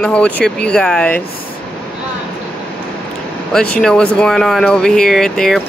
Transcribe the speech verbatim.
The whole trip, you guys. Let you know what's going on over here at the airport.